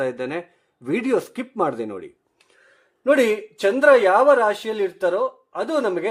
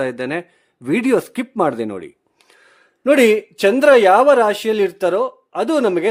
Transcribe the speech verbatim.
ಇದ್ದೇನೆ, video skip ಮಾಡದೆ ನೋಡಿ. ನೋಡಿ, ಚಂದ್ರ ಯಾವ ರಾಶಿಯಲ್ಲಿ ಇರ್ತಾರೋ ಅದು ನಮಗೆ